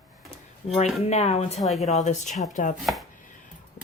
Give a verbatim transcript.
right now until I get all this chopped up.